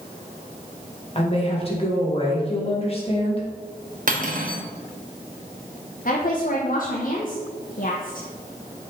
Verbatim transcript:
I may have to go away, you'll understand? Got a place where I can wash my hands? He asked.